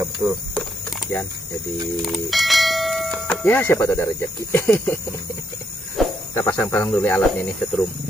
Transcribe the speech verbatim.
Betul. Yan, jadi ya siapa tahu ada rezeki. Kita pasang-pasang dulu alatnya nih, setrum.